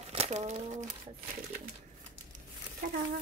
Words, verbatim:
So let's see. Ta-da!